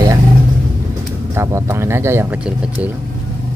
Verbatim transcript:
ya. Kita potongin aja yang kecil-kecil.